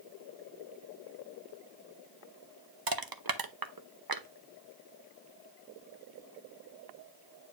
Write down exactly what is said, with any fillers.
(no speech)